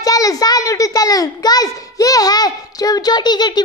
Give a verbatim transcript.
चलो सान उठो चलो गाइस, ये है छोटी छोटी